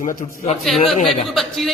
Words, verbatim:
मैं तो मेरे को बच्ची